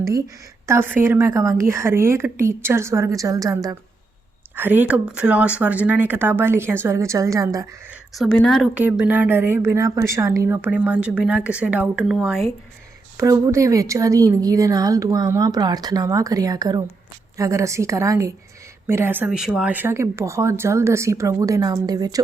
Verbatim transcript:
ਦੀ ਤਾਂ ਫਿਰ ਮੈਂ ਕਹਾਂਗੀ ਹਰੇਕ ਟੀਚਰ ਸਵਰਗ ਚਲ ਜਾਂਦਾ, ਹਰੇਕ ਫਿਲੋਸਫਰ ਜਿਨ੍ਹਾਂ ਨੇ ਕਿਤਾਬਾਂ ਲਿਖੀਆਂ ਸਵਰਗ ਚਲ ਜਾਂਦਾ। ਸੋ ਬਿਨਾਂ ਰੁਕੇ, ਬਿਨਾਂ ਡਰੇ, ਬਿਨਾਂ ਪਰੇਸ਼ਾਨੀ ਨੂੰ ਆਪਣੇ ਮਨ 'ਚ, ਬਿਨਾਂ ਕਿਸੇ ਡਾਊਟ ਨੂੰ ਆਏ, ਪ੍ਰਭੂ ਦੇ ਵਿੱਚ ਅਧੀਨਗੀ ਦੇ ਨਾਲ ਦੁਆਵਾਂ ਪ੍ਰਾਰਥਨਾਵਾਂ ਕਰਿਆ ਕਰੋ। ਅਗਰ ਅਸੀਂ ਕਰਾਂਗੇ, ਮੇਰਾ ਐਸਾ ਵਿਸ਼ਵਾਸ ਆ ਕਿ ਬਹੁਤ ਜਲਦ ਅਸੀਂ ਪ੍ਰਭੂ ਦੇ ਨਾਮ ਦੇ ਵਿੱਚ